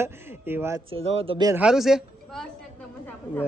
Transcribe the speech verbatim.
એ વાત છે. જો તો બેન સારું છે? બસ એકદમ મજામાં.